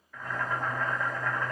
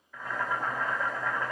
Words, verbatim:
(no speech)